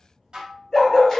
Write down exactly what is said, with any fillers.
(no speech)